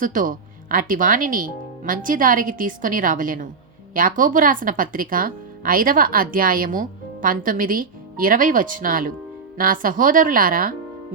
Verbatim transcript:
మనస్సుతో అట్టి వానిని మంచి దారికి తీసుకొని రావలెను. యాకోబు రాసిన పత్రిక ఐదవ అధ్యాయము పంతొమ్మిది ఇరవై వచనాలు. నా సహోదరులారా,